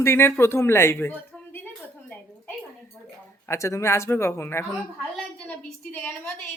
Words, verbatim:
দিনের প্রথম লাইভে প্রথম দিনে প্রথম লাইভে ওটাই অনেক বড়। আচ্ছা তুমি আসবে কখন? এখন ভালো লাগছে না বৃষ্টি দেখে